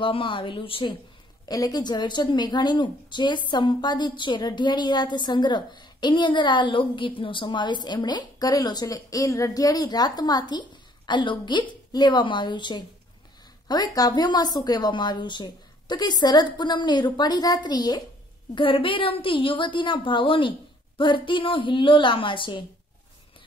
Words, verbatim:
આવેલું છે એટલે કે ઝવેરચંદ મેઘાણીનું જે સંપાદિત છે રઢિયાળી રાત સંગ્રહ એની અંદર આ લોકગીતનો સમાવેશ એમણે કરેલો છે એટલે એ રઢિયાળી રાતમાંથી આ લોકગીત લેવામાં આવ્યું છે। હવે કાવ્યમાં શું કહેવામાં આવ્યું છે તો કે શરદ પૂનમને રૂપાળી રાત્રિએ ગરબે રમતી યુવતીના ભાવોની ભરતીનો હિલ્લોલામાં છે।